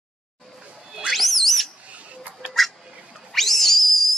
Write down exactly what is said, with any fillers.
(no speech)